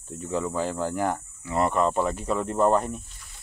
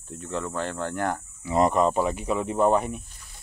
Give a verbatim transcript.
Itu juga lumayan banyak. Nah, apalagi kalau di bawah ini.